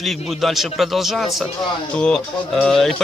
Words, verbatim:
конфликт будет дальше продолжаться, то э,